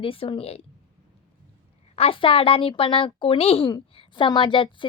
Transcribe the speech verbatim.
दिसून येईल. असा अडाणीपणा कोणीही समाजात